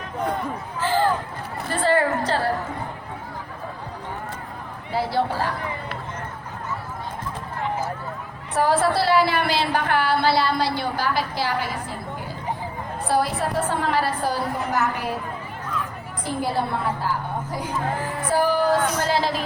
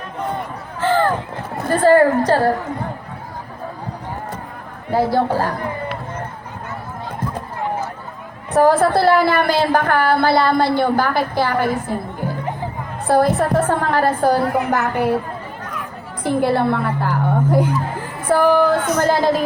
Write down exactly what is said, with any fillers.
Deserve, charot. Dahil joke lang. So, sa tula namin, baka malaman nyo bakit kaya kayo single. So, isa to sa mga rason kung bakit single ang mga tao. Okay? So, simula na rin